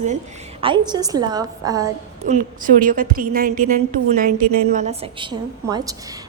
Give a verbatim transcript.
I just love उन चूड़ियों का three ninety nine to ninety nine वाला सेक्शन मच.